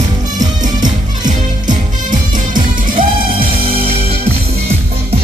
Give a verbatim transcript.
(no speech)